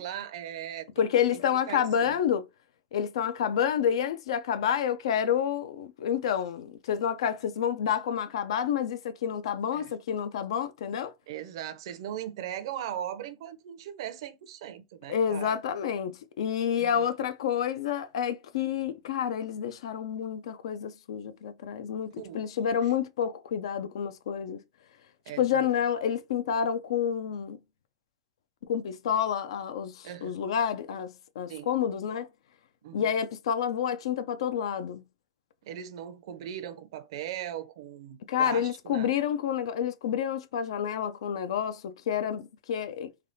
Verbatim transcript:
lá, é, porque eles estão acabando, eles estão acabando, e antes de acabar eu quero, então, vocês, não, vocês vão dar como acabado, mas isso aqui não tá bom, é. isso aqui não tá bom, entendeu? Exato, vocês não entregam a obra enquanto não tiver cem por cento, né? Exatamente, e a outra coisa é que, cara, eles deixaram muita coisa suja para trás, muito, uhum. tipo, eles tiveram muito pouco cuidado com as coisas. Tipo, é, janela, eles pintaram com, com pistola a, os, uhum. os lugares, as, as cômodos, né? Uhum. E aí a pistola voa a tinta para todo lado. Eles não cobriram com papel, com Cara, plástico, eles cobriram né? com eles cobriram tipo a janela com um negócio que era que é,